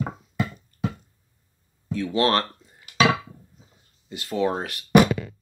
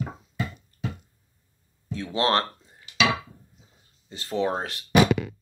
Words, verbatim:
you want as far as